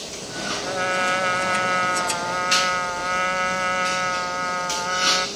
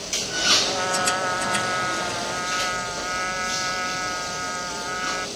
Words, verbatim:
(no speech)